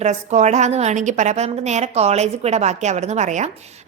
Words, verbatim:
Dress കോഡാന്ന് വേണമെങ്കിൽ പറയാം. അപ്പോൾ നമുക്ക് നേരെ കോളേജിൽ കൂടെ ബാക്കി അവിടെ നിന്ന് പറയാം.